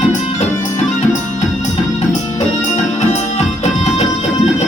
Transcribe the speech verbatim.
(no speech)